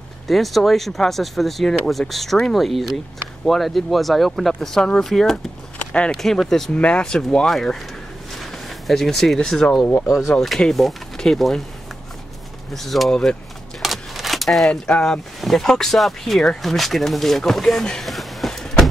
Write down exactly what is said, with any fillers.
The installation process for this unit was extremely easy. What I did was I opened up the sunroof here, and it came with this massive wire. As you can see, this is all the, this is all the cable, cabling. This is all of it. And um, it hooks up here. Let me just get in the vehicle again.